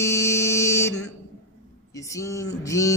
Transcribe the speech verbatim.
جيم